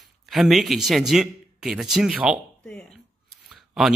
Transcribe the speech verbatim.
还没给现金，给的金条。对。